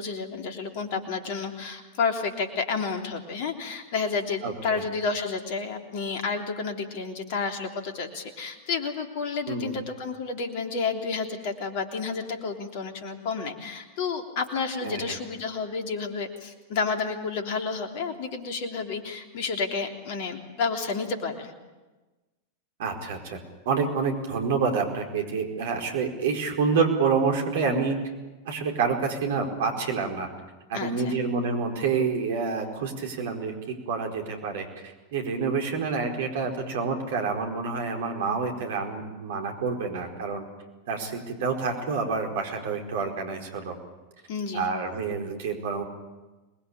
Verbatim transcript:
বুঝে যাবেন যে আসলে কোনটা আপনার জন্য পারফেক্ট একটা অ্যামাউন্ট হবে। হ্যাঁ? দেখা যায় যে তারা ওকে। যদি দশ হাজার চায়, আপনি আরেক দোকানে দেখলেন যে তারা আসলে কত চাচ্ছে। তো এভাবে করলে দুই তিন হুম। টা দোকান খুলে দেখবেন যে ৳এক দুই হাজার টাকা বা তিন হাজার টাকাও কিন্তু অনেক সময় কম নেয়। তো আপনার আসলে যেটা হ্যাঁ। সুবিধা হবে, যেভাবে দামাদামি করলে ভালো হবে, আপনি কিন্তু সেভাবেই বিষয়টাকে মানে ব্যবস্থা নিতে পারেন। আচ্ছা, আচ্ছা। অনেক, অনেক ধন্যবাদ আপনাকে যে আ আসলে এই সুন্দর পরামর্শটাই আমি আসলে কারো কাছেই না পাচ্ছিলাম না। আমি আচ্ছা, নিজের মনের মধ্যেই আ খুঁজতেছিলাম যে কি করা যেতে পারে। এই renovation এর আইডিয়াটা এত চমৎকার আমার মনে হয় আমার মাও এতে রান মানা করবে না। কারণ তার স্মৃতিটাও থাকলো আবার বাসাটাও একটু অর্গানাইজ হলো। জি। আর মেয়ের যে পরাম